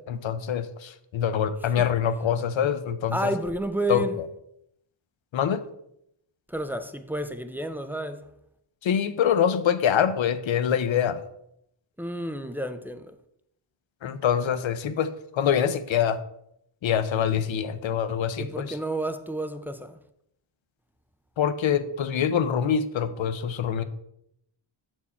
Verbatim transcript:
Entonces, y luego a mí arruinó cosas, ¿sabes? Entonces, ay, ¿por qué no puede todo... ir? ¿Mande? Pero, o sea, sí puede seguir yendo, ¿sabes? Sí, pero no se puede quedar, pues, que es la idea. Mm, ya entiendo. Entonces, eh, sí, pues, cuando viene se queda y ya se va al día siguiente o algo así, ¿Por pues. qué no vas tú a su casa? Porque, pues, vive con roomies, pero pues sus roomies